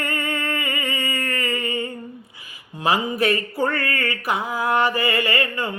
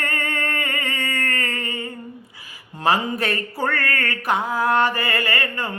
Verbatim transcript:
மங்கைக்குள் காதலெனும்